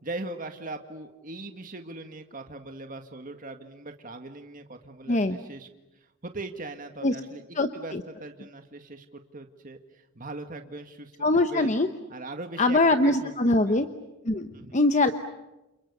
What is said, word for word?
যাই হোক আসলে আপু এই বিষয়গুলো নিয়ে কথা বললে বা সোলো ট্রাভেলিং বা ট্রাভেলিং নিয়ে কথা বললে হ্যাঁ। আসলে শেষ হতেই চায় না। তবে ইস! আসলে একটু সত্যি, ব্যস্ততার সত্যি। জন্য আসলে শেষ করতে হচ্ছে। ভালো থাকবেন, সুস্থ সমস্যা থাকবেন। নেই। আর আরো বেশি আবার আপনার সাথে একাকিত্ব কথা মুক্ত হবে। থাকবেন। হুম, হু, হু। ইনশাআল্লাহ।